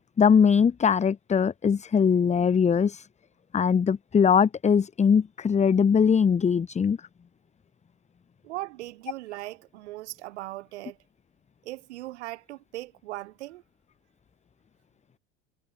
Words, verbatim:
The main character is hilarious and the plot is incredibly engaging. What did you like most about it? If you had to pick one thing?